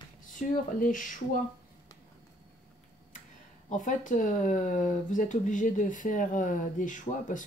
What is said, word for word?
sur les choix. En fait, euh, vous êtes obligé de faire euh, des choix parce